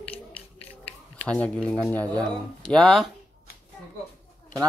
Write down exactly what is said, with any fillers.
hanya gilingannya aja. Ya.